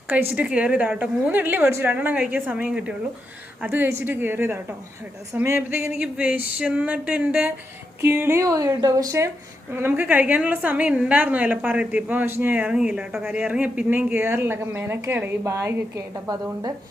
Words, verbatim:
കഴിച്ചിട്ട് കയറിയതാട്ടോ. മൂന്ന് ഇഡ്ഡലി മേടിച്ചു, രണ്ടെണ്ണം കഴിക്കാൻ സമയം കിട്ടിയുള്ളൂ. അത് കഴിച്ചിട്ട് കയറിയതാട്ടോ. കേട്ടോ സമയമായപ്പോഴത്തേക്ക് എനിക്ക് വിശന്നിട്ട് എൻ്റെ കിളി പോയി കേട്ടോ. പക്ഷെ നമുക്ക് കഴിക്കാനുള്ള സമയം ഉണ്ടായിരുന്നു എലപ്പാറ എത്തിയപ്പോൾ. പക്ഷെ ഞാൻ ഇറങ്ങിയില്ല കേട്ടോ. കാര്യം ഇറങ്ങിയ പിന്നെയും കയറില്ലൊക്കെ മെനക്കേടെ ഈ ബാഗൊക്കെ ആയിട്ട്. അപ്പോൾ അതുകൊണ്ട്